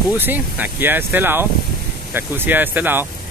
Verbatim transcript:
jacuzzi aquí a este lado, jacuzzi a este lado.